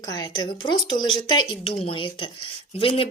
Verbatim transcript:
Ви просто лежите і думаєте. Ви не